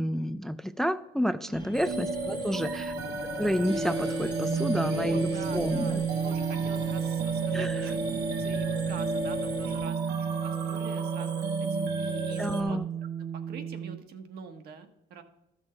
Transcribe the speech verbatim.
М, а плита, ну, марочная поверхность, она тоже, к которой не вся подходит посуда, она индукционная. Вот тоже хотела как раз сказать насчет индукции и вот газа, да, там тоже разные нужны кастрюли с разным вот этим и Да. изопропанным покрытием, и вот этим дном, да, ра